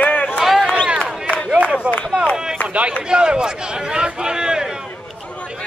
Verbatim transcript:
Beautiful, come on. Come on, Dyke. The other one.